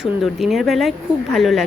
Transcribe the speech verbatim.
সুন্দর, দিনের বেলায় খুব ভালো লাগে।